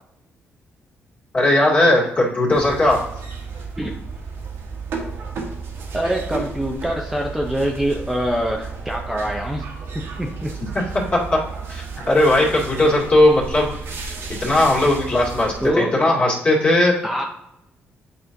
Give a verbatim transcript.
अरे याद है कंप्यूटर सर का। अरे कंप्यूटर सर तो जो है कि अ, क्या कराया हूँ। अरे भाई कंप्यूटर सर तो मतलब इतना हम लोग क्लास में हंसते थे, तो इतना हंसते थे। आ,